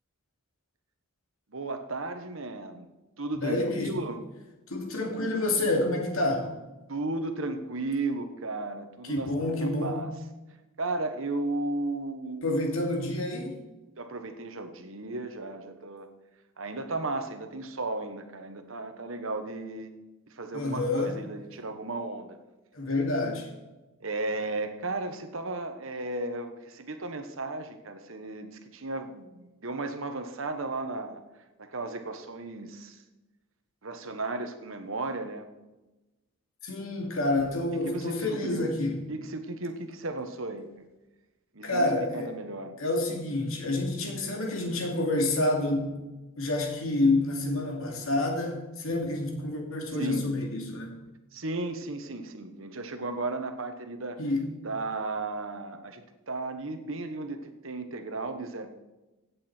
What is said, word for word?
Boa tarde, man. Tudo Daí, Mi, tranquilo? tudo tranquilo e você? Como é que tá? Tudo tranquilo, cara. Tudo Que na, bom, que na bom. paz. Cara, eu Aproveitando o dia aí? eu aproveitei já o dia, já já tô. Ainda tá massa, ainda tem sol ainda, cara. Ainda tá, tá legal de, de fazer alguma coisa, Aham, ainda de tirar alguma onda. é verdade. É, cara, você tava. É, eu recebi a tua mensagem, cara. Você disse que tinha deu mais uma avançada lá na, naquelas equações fracionárias com memória, né? Sim, cara, que que tô, tô você feliz descobriu? aqui. O que que, se- o que, que, o que que se avançou aí? Me, me, me Cara, conta é, melhor. é o seguinte, a gente tinha, você lembra que a gente tinha conversado, já acho que na semana passada, você lembra que a gente conversou já Sim, sobre isso, né? sim, sim, sim, sim. A gente já chegou agora na parte ali da, E, da... A gente está ali, bem ali onde tem a integral de zero.